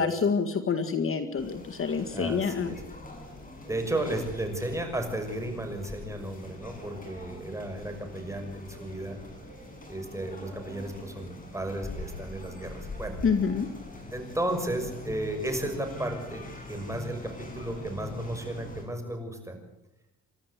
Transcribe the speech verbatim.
Su, su conocimiento, o sea, le enseña ah, sí. a... De hecho, le, le enseña, hasta esgrima le enseña al hombre, ¿no? Porque era, era capellán en su vida. Este, los capellanes pues, son padres que están en las guerras. Bueno, uh-huh. entonces, eh, esa es la parte que más, el capítulo que más me emociona, que más me gusta.